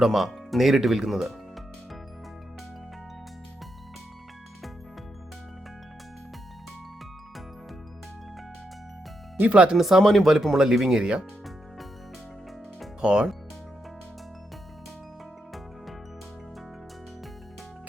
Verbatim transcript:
ഉടമ നേരിട്ട് വിൽക്കുന്നത്. ഈ ഫ്ലാറ്റിന് സാമാന്യം വലുപ്പമുള്ള ലിവിംഗ് ഏരിയ, ഹാൾ,